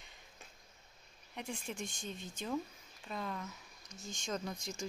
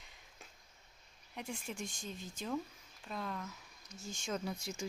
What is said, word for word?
Это следующее видео про еще одну цветущую